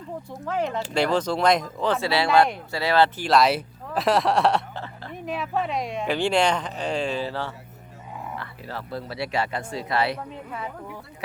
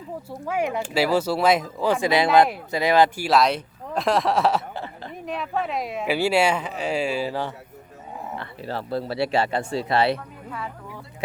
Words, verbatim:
ผู้สูงวัยล่ะได้ผู้สูงวัยโอ้แสดงว่าแสดงว่าที่หลายมีแน่พ่อได้ก็มีแน่เออเนาะพี่น้องเบิ่งบรรยากาศการซื้อขาย